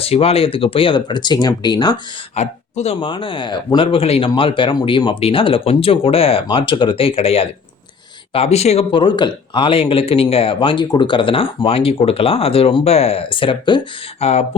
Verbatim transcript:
சிவாலயத்துக்கு போய் அதை படிச்சிங்க அப்படின்னா அற்புதமான உணர்வுகளை நம்மால் பெற முடியும் அப்படின்னா அதில் கொஞ்சம் கூட மாற்றுக்கருத்தே கிடையாது. இப்போ அபிஷேக பொருட்கள் ஆலயங்களுக்கு நீங்கள் வாங்கி கொடுக்கறதுனா வாங்கி கொடுக்கலாம், அது ரொம்ப சிறப்பு.